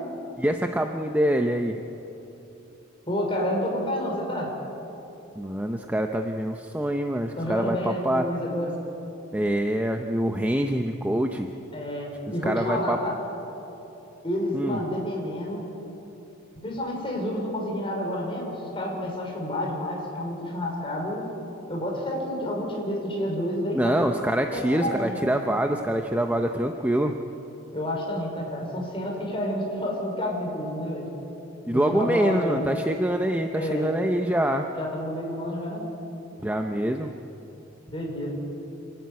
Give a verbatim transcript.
E essa Kabum I D L aí? Pô, cara, não tô acompanhando, não. Você tá? Mano, os caras tá vivendo um sonho, mano. Acho que os caras vão papar. É, e o Ranger de coach. É, os caras vão papar. Eles, hum. mano, dependendo. Principalmente se eles não estão conseguindo nada agora mesmo. Se os caras começarem a chumbar demais, ficar muito churrascado. Eu boto fé que algum time desse do Tier dois vem. Não, os caras tiram, os caras tiram a vaga, os caras tiram a vaga tranquilo. Eu acho também, tá, cara? São cenas que a gente vai ver nos próximos capítulos, né, velho? E logo menos, mano. Tá chegando aí, tá é, chegando aí já. Já tá no meio do ano já. Já mesmo. Beleza.